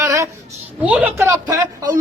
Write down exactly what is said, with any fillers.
वो लोग करप्ट है।